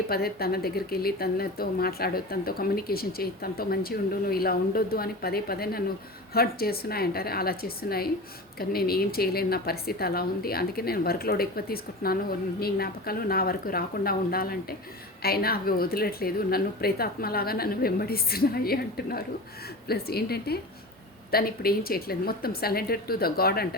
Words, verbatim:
పదే తన దగ్గరికి వెళ్ళి తనతో మాట్లాడు, తనతో కమ్యూనికేషన్ చేయి, తనతో మంచిగా ఉండు, నువ్వు ఇలా ఉండొద్దు అని పదే పదే నన్ను హర్ట్ చేస్తున్నాయి అంటారు. అలా చేస్తున్నాయి, కానీ నేను ఏం చేయలేను, నా పరిస్థితి అలా ఉంది. అందుకే నేను వర్క్ లోడ్ ఎక్కువ తీసుకుంటున్నాను. నీ జ్ఞాపకాలు నా వరకు రాకుండా ఉండాలంటే అయినా అవి వదిలట్లేదు, నన్ను ప్రేతాత్మలాగా నన్ను వెంబడిస్తున్నాయి అంటున్నారు. ప్లస్ ఏంటంటే తను ఇప్పుడు ఏం చేయట్లేదు, మొత్తం సరెండర్ టు ద గాడ్ అంటారు.